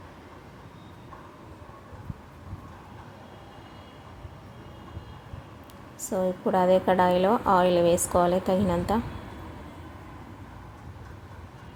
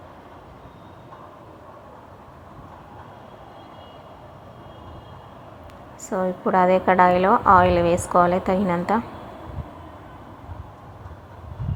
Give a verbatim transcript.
So ఇప్పుడు అదే కడాయిలో ఆయిల్ వేసుకోవాలి తగినంత.